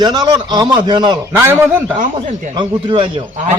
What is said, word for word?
ધ્યાન આલો ને આમાં ધ્યાન આલો ના એમાં છે ને આમાં છે ને કંકુતરી વાળ્યો